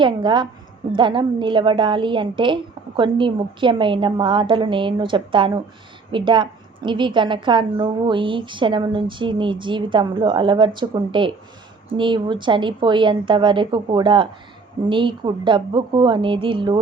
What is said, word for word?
ముఖ్యంగా ధనం నిలబడాలి అంటే కొన్ని ముఖ్యమైన మాటలు నేను చెప్తాను బిడ్డ. ఇవి గనక నువ్వు ఈ క్షణం నుంచి నీ జీవితంలో అలవర్చుకుంటే నీవు చనిపోయేంత వరకు కూడా నీకు డబ్బుకు అనేది లోటు